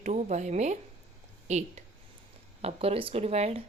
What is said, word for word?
To, Y में eight. अब करो इसको डिवाइड,